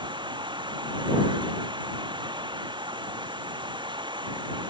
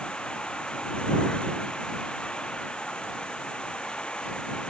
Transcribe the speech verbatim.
(no speech)